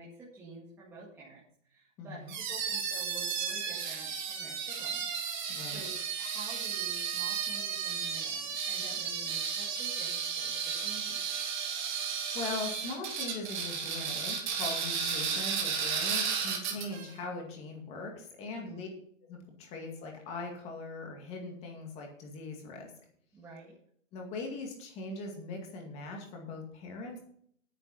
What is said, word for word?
mix of genes from both parents, but Mhm. people can still look really different from their siblings. So Right. how do small changes in D N A end up making you completely different between people? Well, small changes in your D N A, called mutations or variants, can change how a gene works and lead to visible traits like eye color or hidden things like disease risk. Right. The way these changes mix and match from both parents